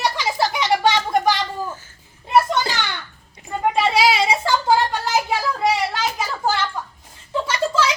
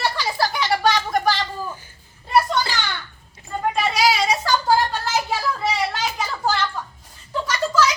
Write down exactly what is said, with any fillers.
देखले सके है बाबू के बाबू रे सोना रे बेटा रे रे सब तोरा पर लाइक गेलो रे लाइक गेलो तोरा पर तू का तू कोई